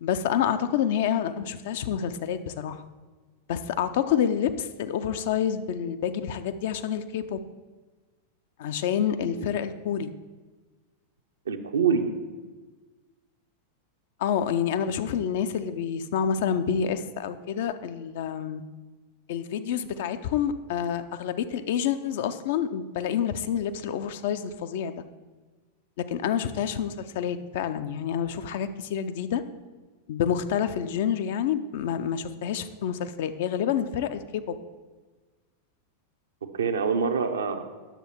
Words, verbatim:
بس انا اعتقد ان هي انا ما شفتهاش في مسلسلات بصراحه. بس اعتقد اللبس الاوفر سايز بالباجي بالحاجات دي عشان الكيبوب، عشان الفرق الكوري. الكوري. اه يعني انا بشوف الناس اللي بيسمعوا مثلا بي اس او كده ال- الفيديوز بتاعتهم، آه، اغلبيه الايجنز اصلا بلاقيهم لابسين اللبس الاوفر سايز الفظيع ده. لكن انا ما شفتهاش في المسلسلات فعلا، يعني انا بشوف حاجات كتيره جديده بمختلف الجنر، يعني ما, ما شفتهاش في المسلسلات، هي غالبا الفرق الكيبوب. اوكي، انا اول مره